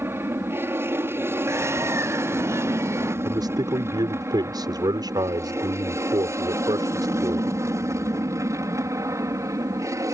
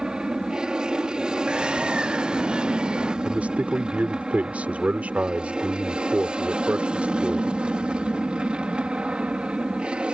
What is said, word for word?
And his thickly bearded face, his reddish eyes gleaming forth with a fresh spirit.